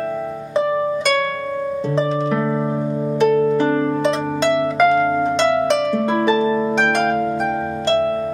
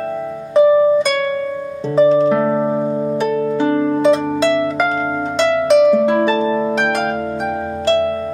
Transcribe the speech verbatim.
(no speech)